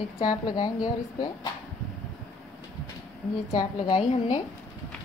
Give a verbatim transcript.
एक चाप लगाएंगे और इस पर ये चाप लगाई हमने